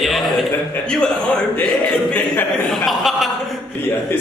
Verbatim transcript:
Yeah. You at home? Yeah. Could be. Yeah.